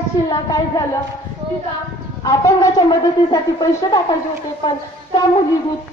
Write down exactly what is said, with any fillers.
काय झालं? तिला अपंगाच्या मदतीसाठी पैसे टाकायचे होते, पण त्या मुली